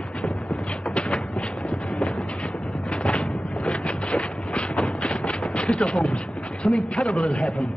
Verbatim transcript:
Mister Holmes, something terrible has happened.